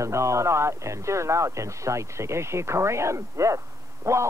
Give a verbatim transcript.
Golf no, no, I, and, here now. and sightseeing. Is she Korean? Yes. Well.